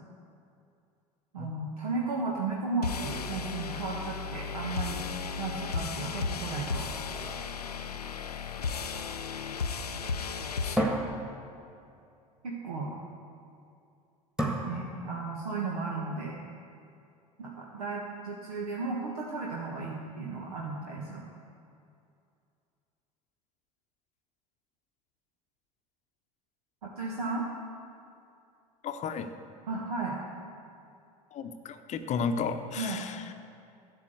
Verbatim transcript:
あ、溜め込む溜め込むほど香るってあんまりまずかけたことないです。結構、ね、あのそういうのもあるので、なんかダイエット中でも本当は食べた方がいいっていうのがあるみたいですよ。服部さん。あ、はい。あ、はい。もう僕結構なんか、はい。